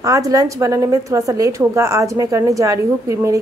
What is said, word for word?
आज लंच बनाने में थोड़ा सा लेट होगा। आज मैं करने जा रही हूँ मेरे